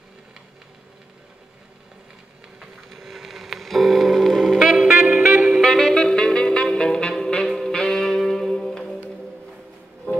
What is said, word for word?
(no speech)